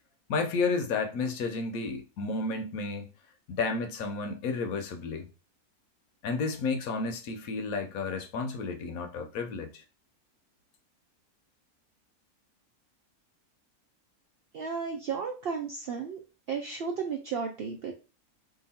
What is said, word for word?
My fear is that misjudging the moment may damage someone irreversibly, and this makes honesty feel like a responsibility, not a privilege. Yeah, your concern is show the maturity, but